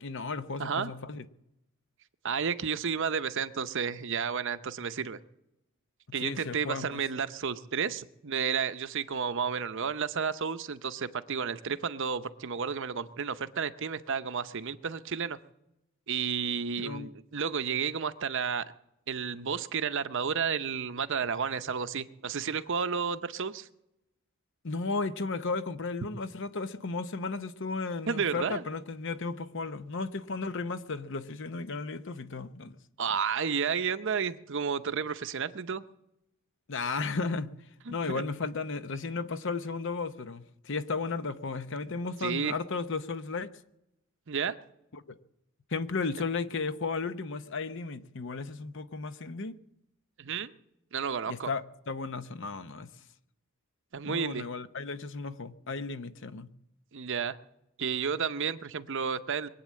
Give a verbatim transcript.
Y no, el juego se puso Ajá. fácil. Ah, ya que yo soy más de P C, entonces ya, bueno, entonces me sirve. Que yo Sí, sí, el intenté juego es pasarme el más... Dark Souls tres. Era, yo soy como más o menos nuevo en la saga Souls, entonces partí con el tres cuando, porque me acuerdo que me lo compré en oferta en Steam, estaba como a seis mil pesos chilenos. No, Y, loco, llegué como hasta la, el boss que era la armadura del mata dragones, algo así. No sé si lo he jugado los Dark Souls. no, de hecho me acabo de comprar el uno. Hace rato, hace como dos semanas estuvo en ¿De oferta, pero no he verdad? tenido tiempo para jugarlo. No, estoy jugando el remaster. Lo estoy subiendo a mi canal de YouTube y todo. Entonces. Ay, ya, ¿qué onda? Como te re profesional y todo. Ah, no, igual me faltan. eh, Recién no he pasado el segundo boss, pero sí está bueno harto el juego. Es que a mí te gustan Sí, hartos los Souls-likes. ¿ya? Por ejemplo, el Soul-like que he jugado al último es iLimit. Igual ese es un poco más indie. Ujú. No lo Y está, conozco. está buenazo. No, no, es Es muy muy bueno. indie. Igual ahí le echas un ojo. iLimit se llama. Ya. Que yo también, por ejemplo, está el